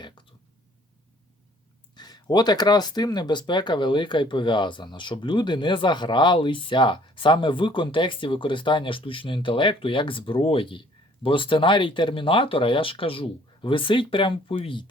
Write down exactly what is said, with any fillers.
проєкту. От якраз з тим небезпека велика і пов'язана, щоб люди не загралися саме в контексті використання штучного інтелекту як зброї. Бо сценарій Термінатора, я ж кажу, висить прямо в повітрі.